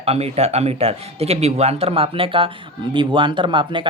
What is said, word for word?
Ammeter ammeter. देखिए विभवांतर मापने का विभवांतर मापने का